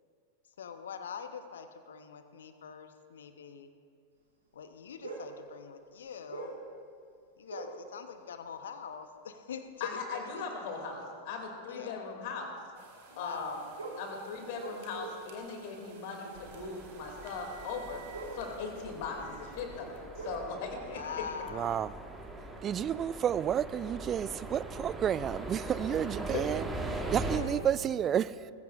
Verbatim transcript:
So what I decide to bring with me versus maybe what you decide to bring with you, you guys, it sounds like you got a whole house. I, I do have a whole house. I have a three-bedroom house. Uh, I have a three-bedroom house, and they gave me money to move my stuff over. So eighteen boxes of shit up. So, like... Wow. Did you move for work, or you just... What program? You're in Japan? Y'all can leave us here.